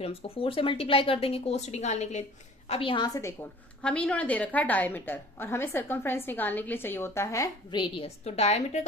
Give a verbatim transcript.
फिर हम उसको फोर से मल्टीप्लाई कर देंगे कोस्ट निकालने के लिए। अब यहाँ से देखो हमें इन्होंने दे रखा है डायमीटर और हमें सर्कमफ्रेंस निकालने के लिए चाहिए होता है रेडियस। तो डायमीटर